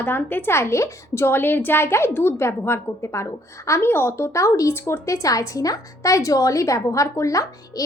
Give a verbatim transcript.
আনতে চাইলে জলের জায়গায় দুধ ব্যবহার করতে পারো। আমি অতটাও রিচ করতে চাইছি না, তাই জলই ব্যবহার করলাম।